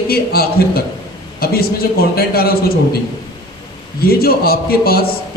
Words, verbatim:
कि आखिर तक, अभी इसमें जो कंटेंट आ रहा है उसको छोड़ दीजिए, ये जो आपके पास